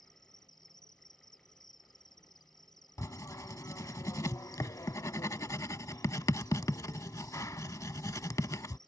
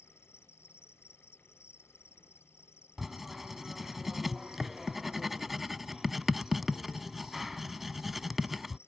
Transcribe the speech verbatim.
(no speech)